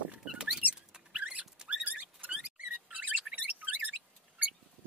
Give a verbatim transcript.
(no speech)